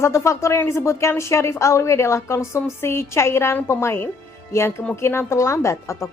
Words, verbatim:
Satu faktor yang disebutkan Syarif Alwi adalah konsumsi cairan pemain yang kemungkinan terlambat atau